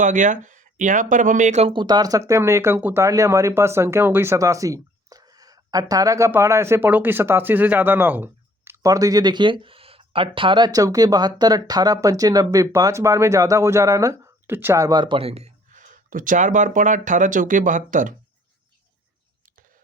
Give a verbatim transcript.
आ गया। यहाँ पर अब हम एक अंक उतार सकते हैं, हमने एक अंक उतार लिया, हमारे पास संख्या हो गई सतासी। अट्ठारह का पहाड़ा ऐसे पढ़ो कि सतासी से ज़्यादा ना हो। पढ़ दीजिए, देखिए अट्ठारह चौके बहत्तर, अट्ठारह पंचे नब्बे, पाँच बार में ज़्यादा हो जा रहा है ना, तो चार बार पढ़ेंगे। तो चार बार पढ़ा, अट्ठारह चौके बहत्तर,